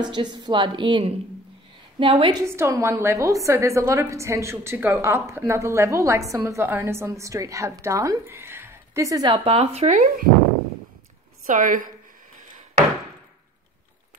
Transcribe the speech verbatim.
just flood in. Now we're just on one level, so there's a lot of potential to go up another level like some of the owners on the street have done. This is our bathroom. So